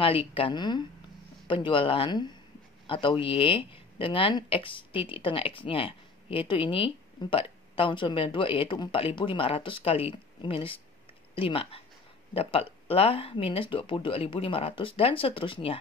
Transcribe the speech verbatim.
kalikan penjualan atau Y dengan X titik tengah X-nya, yaitu ini empat tahun sembilan puluh dua, yaitu empat ribu lima ratus kali minus lima. Dapatlah minus dua puluh dua ribu lima ratus dan seterusnya.